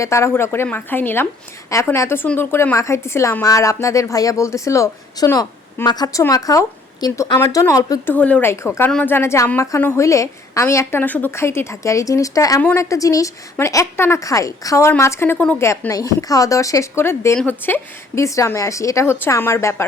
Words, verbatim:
তাড়াহুড়া করে মাখাই নিলাম। এখন এত সুন্দর করে মাখাইতেছিলাম আর আপনাদের ভাইয়া বলতেছিল, শোনো মাখাচ্ছ মাখাও, কিন্তু আমার জন্য অল্প একটু হলেও রাখো, কারণ ও জানে যে আম মাখানো হইলে আমি একটানা শুধু খাইতেই থাকি। আর এই জিনিসটা এমন একটা জিনিস, মানে একটানা খাই, খাওয়ার মাঝখানে কোনো গ্যাপ নাই, খাওয়া দাওয়া শেষ করে দেন হচ্ছে বিশ্রামে আসি। এটা হচ্ছে আমার ব্যাপার।